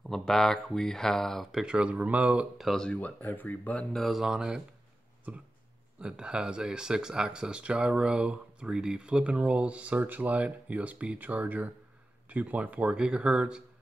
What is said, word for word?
On the back, we have a picture of the remote. Tells you what every button does on it. It has a six axis gyro, three D flip and roll, searchlight, U S B charger, two point four gigahertz,